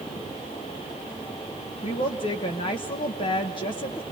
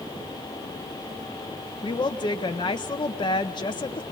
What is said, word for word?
We will dig a nice little bed just at the